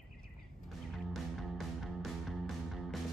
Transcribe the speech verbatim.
(no speech)